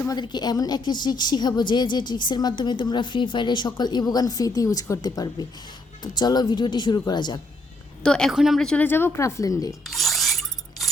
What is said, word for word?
তোমাদেরকে এমন একটি ট্রিক শেখাবো যে যে ট্রিক্সের মাধ্যমে তোমরা ফ্রি ফায়ারের সকল ইভোগান ফ্রিতে ইউজ করতে পারবে। তো চলো ভিডিওটি শুরু করা যাক। তো এখন আমরা চলে যাব ক্রাফল্যান্ডে।